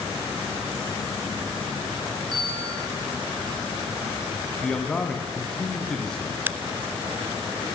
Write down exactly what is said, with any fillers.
The Algarve continued to descend.